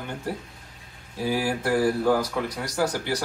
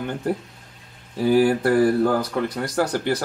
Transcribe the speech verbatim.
Eh, entre los coleccionistas empieza